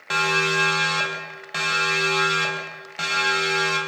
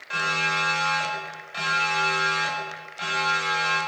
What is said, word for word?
(no speech)